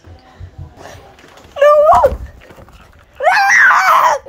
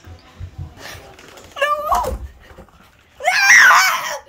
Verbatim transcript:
No!